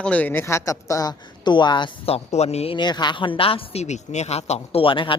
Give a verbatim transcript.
เลยนะคะกับตัวสองตัวนี้นะคะ Honda Civic นะคะสองตัวนะคะ